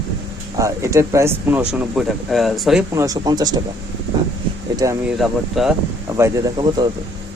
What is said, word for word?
আর এটার প্রাইস পনেরোশো নব্বই টাকা, সরি পনেরোশো পঞ্চাশ টাকা। হ্যাঁ, এটা আমি রাবারটা বাইরে দেখাবো, তো